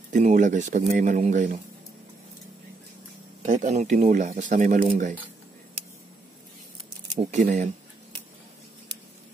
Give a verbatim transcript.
tinula guys pag may malunggay, no? Kahit anong tinula, basta may malunggay, okay na yan.